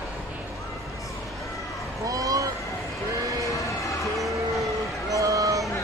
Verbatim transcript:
Four, three, two, one.